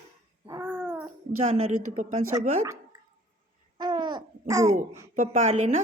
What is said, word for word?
जाणार आहे तू पप्पांसोबत? हो, पप्पा आले ना